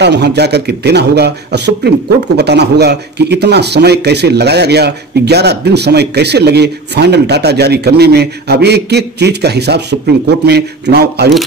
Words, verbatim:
वहां जाकर के देना होगा और सुप्रीम कोर्ट को बताना होगा कि इतना समय कैसे लगाया गया, ग्यारह दिन समय कैसे लगे फाइनल डाटा जारी करने में। अब एक एक चीज का हिसाब सुप्रीम कोर्ट में चुनाव आयोग